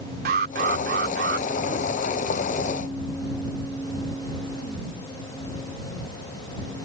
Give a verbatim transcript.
(no speech)